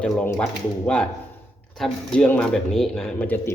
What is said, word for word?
จะลองวัดดูว่าถ้าเยื้องมาแบบนี้นะมันจะติด